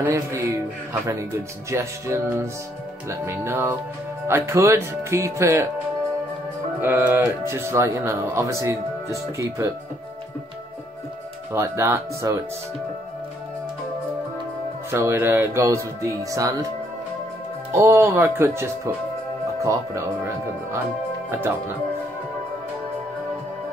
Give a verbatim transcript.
If you have any good suggestions, let me know. I could keep it, uh, just like, you know, obviously just keep it like that, so it's, so it uh, goes with the sand. Or I could just put a carpet over it, I, I don't know.